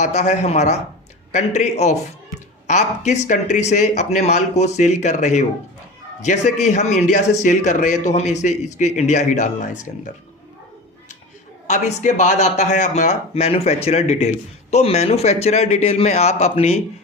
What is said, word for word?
आता है हमारा कंट्री ऑफ, आप किस कंट्री से अपने माल को सेल कर रहे हो। जैसे कि हम इंडिया से सेल कर रहे हैं तो हम इसे इसके इंडिया ही डालना है इसके अंदर। अब इसके बाद आता है हमारा मैन्युफैक्चरर डिटेल। तो मैन्युफैक्चरर डिटेल में आप अपनी